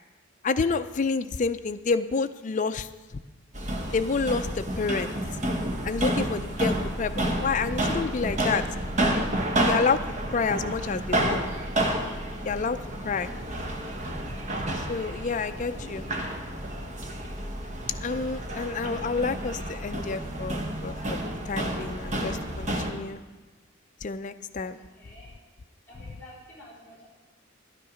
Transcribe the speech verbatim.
Are they not feeling the same thing? They both lost they both lost the parents. And it's okay for the girl to cry. But why? And it shouldn't be like that. They're allowed to cry as much as they want. They're allowed to cry. So yeah, I get you. Um, and I, I would like us to end here for, for, for the time being and just continue till next time.